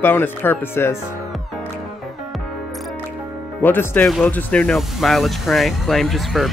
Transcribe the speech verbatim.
bonus purposes. We'll just do we'll just do no mileage claim just for